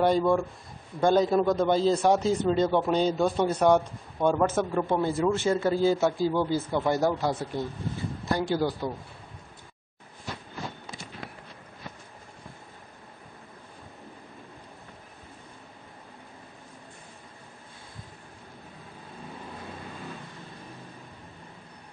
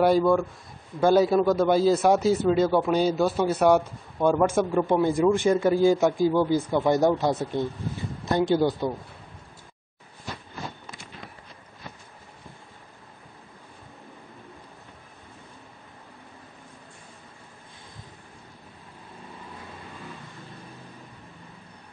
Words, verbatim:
Subscribe और bell icon को दबाइए। साथ ही इस वीडियो को अपने दोस्तों के साथ और व्हाट्सएप ग्रुपों में ज़रूर शेयर करिए ताकि वो भी इसका फ़ायदा उठा सकें। थैंक यू दोस्तों।